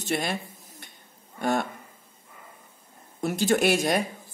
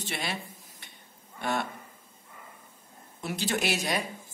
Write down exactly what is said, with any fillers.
जो है आ, उनकी जो एज है